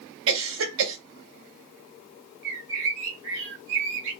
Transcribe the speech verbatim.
(no speech)